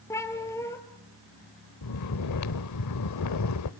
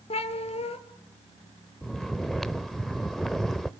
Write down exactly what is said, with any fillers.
(no speech)